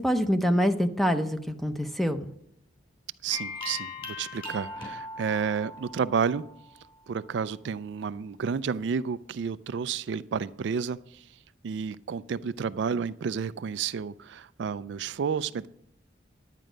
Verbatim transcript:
Pode me dar mais detalhes do que aconteceu? Sim, sim, vou te explicar. Eh, no trabalho, por acaso, tem um am- um grande amigo que eu trouxe ele para a empresa e, com o tempo de trabalho, a empresa reconheceu ah, o meu esforço,